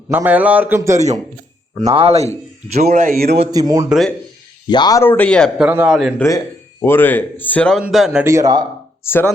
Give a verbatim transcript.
நம்ம எல்லாருக்கும் தெரியும், நாளை ஜூலை இருபத்தி மூன்று யாருடைய பிறந்தநாள் என்று ஒரு சிறந்த நடிகராக சிறந்த